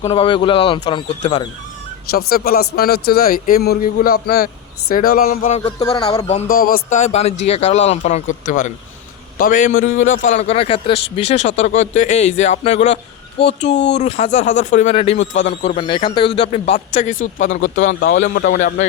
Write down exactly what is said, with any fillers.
কোনোভাবে এগুলো লালন পালন করতে পারেন। সবচেয়ে প্লাস পয়েন্ট হচ্ছে যে এই মুরগিগুলো আপনার সেটাও লালন পালন করতে পারেন, আবার বন্ধ অবস্থায় বাণিজ্যিক আকারেও লালন পালন করতে পারেন। তবে এই মুরগিগুলো পালন করার ক্ষেত্রে বিশেষ সতর্ক হতে এই যে আপনারগুলো প্রচুর হাজার হাজার পরিমাণে ডিম উৎপাদন করবেন না। এখান থেকে যদি আপনি বাচ্চা কিছু উৎপাদন করতে পারেন তাহলে মোটামুটি আপনার